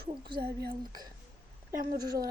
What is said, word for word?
Çok güzel bir allık. Ben ruj olarak